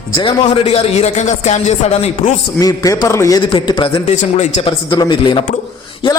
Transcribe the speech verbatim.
జగన్మోహన్ రెడ్డి గారు ఈ రకంగా స్కామ్ చేశాడని ప్రూఫ్స్ మీ పేపర్లో ఏది పెట్టి ప్రజెంటేషన్ కూడా ఇచ్చే పరిస్థితుల్లో మీరు లేనప్పుడు